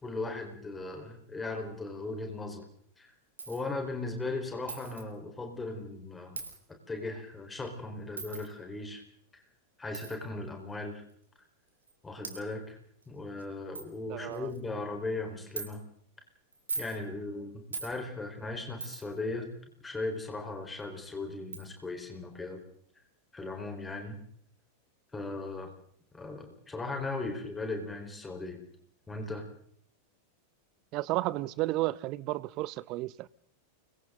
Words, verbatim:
كل واحد آه، يعرض وجهة نظره. هو أنا بالنسبة لي بصراحة أنا بفضل أن أتجه شرقا إلى دول الخليج، حيث تكمن الأموال، واخد بالك، و- آه. وشعوب عربية مسلمة. يعني ال- أنت عارف إحنا عشنا في السعودية، وشايف بصراحة الشعب السعودي ناس كويسين وكده في العموم يعني. ف آه، بصراحة ناوي في الغالب يعني السعودية. وأنت؟ هي صراحة بالنسبة لي دول الخليج برضه فرصة كويسة.